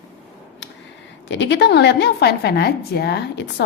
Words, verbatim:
Jadi kita ngelihatnya fine-fine aja, it's